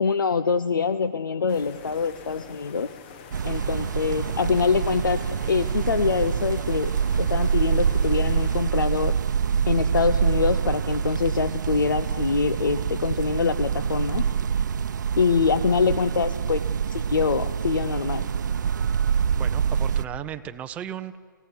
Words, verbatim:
uno o dos días, dependiendo del estado de Estados Unidos. Entonces, a final de cuentas, eh, sí sabía eso de que estaban pidiendo que tuvieran un comprador en Estados Unidos para que entonces ya se pudiera seguir este, consumiendo la plataforma. Y a final de cuentas, pues siguió, siguió normal. Bueno, afortunadamente no soy un